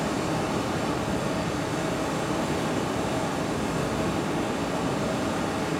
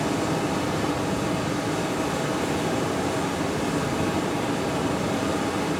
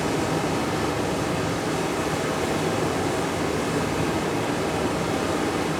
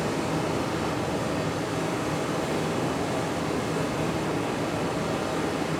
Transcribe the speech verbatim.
(no speech)